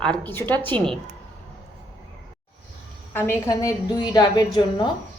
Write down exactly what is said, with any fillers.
আর কিছুটা চিনি। আমি এখানে দুই ডাবের জন্য